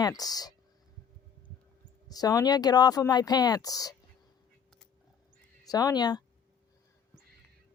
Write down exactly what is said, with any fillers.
Pants. Sonia, get off of my pants. Sonia.